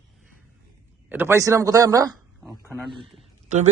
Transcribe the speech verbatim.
এটা পাইছিলাম কোথায় আমরা? খানাড়িতে।